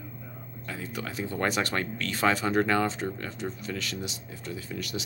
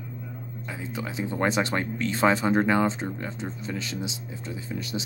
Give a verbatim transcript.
I think the, I think the White Sox might be five hundred now after after finishing this after they finish this.